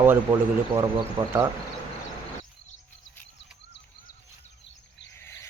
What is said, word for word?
ஒரு பொழுகுలు போகிற போக்கு போட்டால்